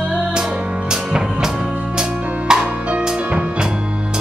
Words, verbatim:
(no speech)